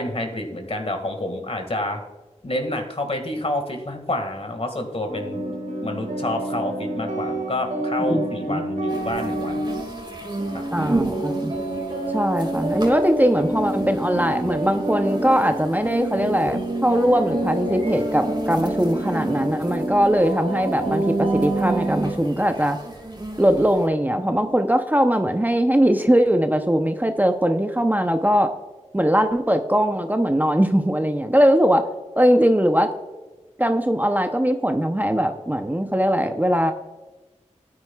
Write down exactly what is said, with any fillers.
ไฮบริดเหมือนกันแต่ของผมอาจจะเน้นหนักเข้าไปที่เข้าออฟฟิศมากกว่าเพราะส่วนตัวเป็นมนุษย์ชอบเข้าออฟฟิศมากกว่าก็เข้าสี่วันอยู่บ้านหนึ่งวันอ่าใช่ค่ะอันนี้ว่าจริงๆเหมือนพอมันเป็นออนไลน์เหมือนบางคนก็อาจจะไม่ได้เขาเรียกอะไรเข้าร่วมหรือ participate กับการประชุมขนาดนั้นนะมันก็เลยทำให้แบบบางทีประสิทธิภาพในการประชุมก็อาจจะลดลงอะไรเงี้ยเพราะบางคนก็เข้ามาเหมือนให้ให้มีชื่ออยู่ในประชุมมีเคยเจอคนที่เข้ามาแล้วก็เหมือนลั่นเปิดกล้องแล้วก็เหมือนนอนอยู่อะไรเงี้ยก็เลยรู้สึกว่าเออจริงๆหรือว่าการประชุมออนไลน์ก็มีผลทำให้แบบเหมือนเขาเรียกอะไรเวลา